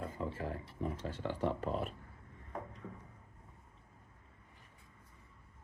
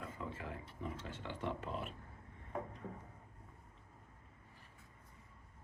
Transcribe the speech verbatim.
Oh, okay. Okay, so that's that part.